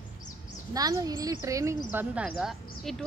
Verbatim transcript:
ನಾನು ಇಲ್ಲಿ ಟ್ರೈನಿಂಗ್ ಬಂದಾಗ ಇಟ್